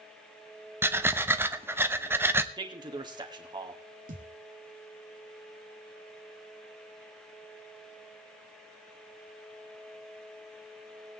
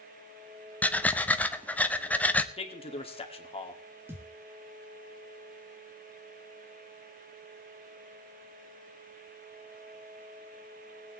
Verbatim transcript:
Take him to the reception hall.